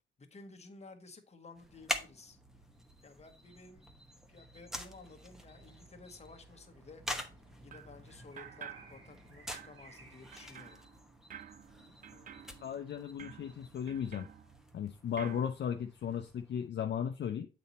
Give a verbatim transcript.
bütün gücünü neredeyse kullandı diyebiliriz. Ya ben benim, ya benim anladığım yani İngiltere savaşmasa bile yine bence Sovyetler bataklığına çıkamazdı diye düşünüyorum. Sadece hani bunu şey için söylemeyeceğim. Hani Barbarossa hareketi sonrasındaki zamanı söyleyeyim.